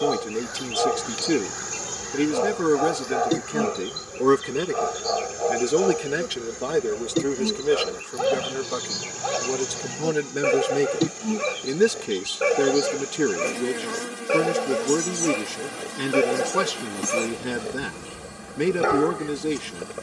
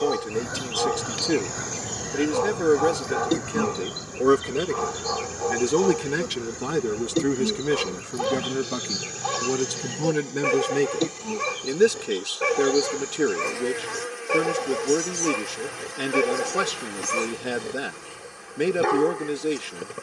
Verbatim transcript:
Point in eighteen sixty-two, but he was never a resident of the county or of Connecticut, and his only connection with either was through his commission from Governor Buckingham and what its component members make it. In this case, there was the material which, furnished with worthy leadership, and it unquestionably had that, made up the organization